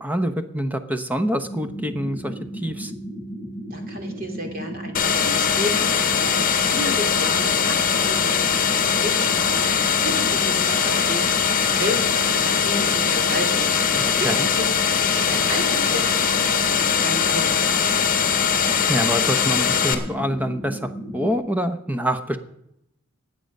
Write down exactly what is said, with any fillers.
Aale wirken denn da besonders gut gegen solche Tiefs? Da kann ich dir sehr gerne ein Beispiel geben. Viele beobachten aktiv, dass Fisch in dieses Wasser geht, während sie in der Haltung Okay. unterwegs sind und einfach jetzt keinen Antrieb haben. Ja, aber sollte man solche Rituale dann besser vor oder nach